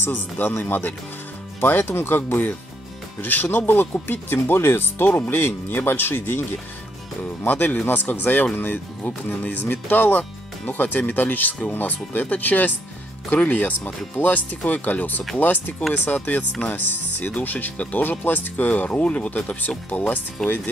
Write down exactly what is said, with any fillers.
с данной моделью. Поэтому как бы решено было купить, тем более сто рублей небольшие деньги. Модель у нас, как заявлено, выполнена из металла, но хотя металлическая у нас вот эта часть. Крылья, я смотрю, пластиковые, колеса пластиковые, соответственно, сидушечка тоже пластиковая, руль, вот это все пластиковое.